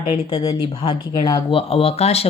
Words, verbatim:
ಆಡಳಿತದಲ್ಲಿ ಭಾಗಿಗಳಾಗುವ ಅವಕಾಶ